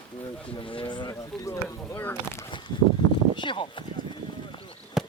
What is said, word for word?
Cicho.